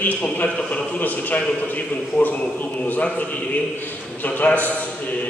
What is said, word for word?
І комплект апаратури, звичайно, потрібен в кожному клубному закладі, і він дасть